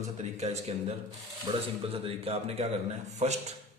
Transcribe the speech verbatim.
सा तरीका है इसके अंदर, बड़ा सिंपल सा तरीका। आपने क्या करना है, फर्स्ट